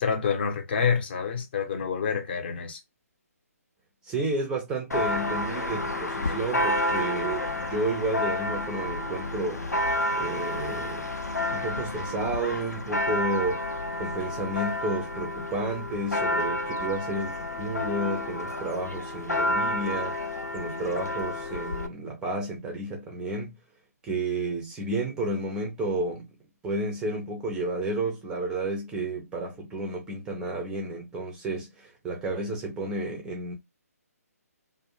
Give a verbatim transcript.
trato de no recaer, ¿sabes? Trato de no volver a caer en eso. Sí, es bastante entendible tu posición porque yo igual de la misma forma me encuentro eh, un poco estresado, un poco con pensamientos preocupantes sobre qué va a ser el futuro, con los trabajos en Bolivia, con los trabajos en La Paz, en Tarija también, que si bien por el momento pueden ser un poco llevaderos, la verdad es que para futuro no pinta nada bien, entonces la cabeza se pone en